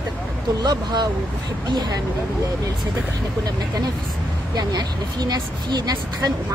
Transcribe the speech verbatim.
طلابها وبتحبيها من السادات. احنا كنا بنتنافس، يعني احنا في ناس في ناس اتخانقوا